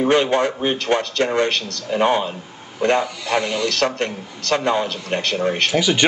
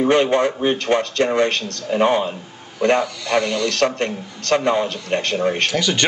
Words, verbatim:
be really weird to watch generations and on without having at least something, some knowledge of the next generation. Actually,